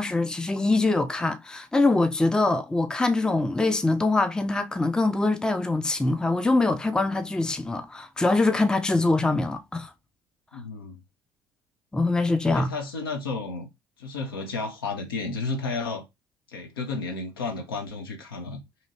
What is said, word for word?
时其实一就有看，但是我觉得我看这种类型的动画片，它可能更多的是带有一种情怀，我就没有太关注它剧情了，主要就是看它制作上面了。嗯，我后面是这因为样。它是那种就是合家欢的电影，就是它要给各个年龄段的观众去看嘛。